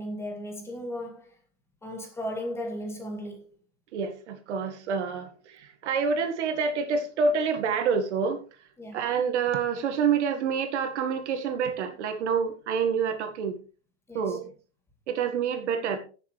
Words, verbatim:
And they're wasting on, on scrolling the reels only. Yes, of course. Uh, I wouldn't say that it is totally bad also. Yeah. And uh, social media has made our communication better. Like now, I and you are talking. Yes. So it has made better.